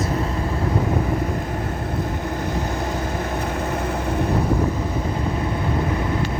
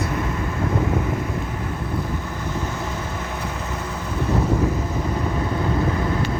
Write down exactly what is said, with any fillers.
(no speech)